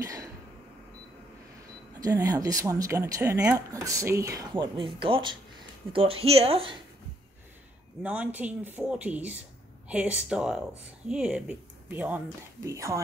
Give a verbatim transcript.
I don't know how this one's going to turn out. Let's see what we've got. We've got here nineteen forties hairstyles. Yeah, a bit beyond, behind.